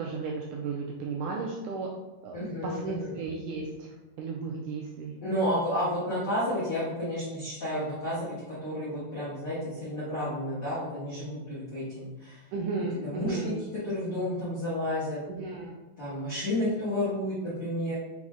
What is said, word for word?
В то же время, чтобы люди понимали, что э, Мгм, мгм. последствия есть любых действий. Ну, а в а вот наказывать, я бы, конечно, считаю, наказывать, которые вот прям, знаете, целенаправленно, да, вот они живут только этим. Мгм, Какие-то мгм, мышники, которые в дом там залазят, мгм. там машины кто ворует, например.